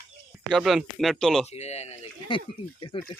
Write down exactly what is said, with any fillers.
Captain net তোলো।